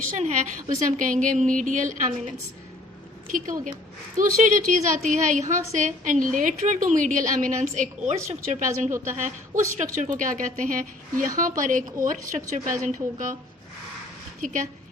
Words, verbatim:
है उसे हम कहेंगे मीडियल एमिनेंस। ठीक हो गया। दूसरी जो चीज़ आती है यहाँ से, and lateral to medial eminence एक और स्ट्रक्चर प्रेजेंट होता है, उस स्ट्रक्चर को क्या कहते हैं, यहाँ पर एक और स्ट्रक्चर प्रेजेंट होगा। ठीक है,